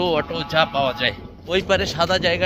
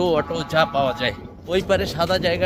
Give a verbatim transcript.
Auto যা পাওয়া যায়। ওই পারে সাদা জায়গা